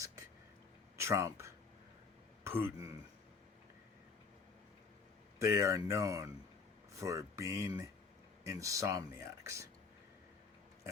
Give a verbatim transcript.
Trump, Putin, they are known for being insomniacs.